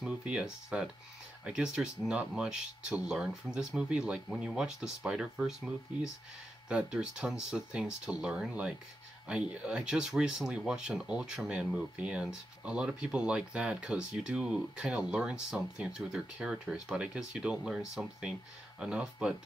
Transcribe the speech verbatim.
movie is that I guess there's not much to learn from this movie. Like, when you watch the Spider-Verse movies, that there's tons of things to learn. Like, I, I just recently watched an Ultraman movie, and a lot of people like that because you do kind of learn something through their characters, but I guess you don't learn something enough. But